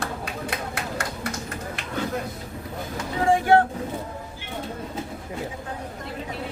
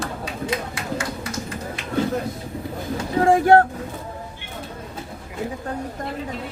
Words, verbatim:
ഇവിടെ